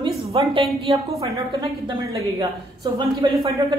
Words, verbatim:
Means one ten की आपको find out करना कितना मिनट लगेगा। सो so, वन की वैल्यू फाइंड आउट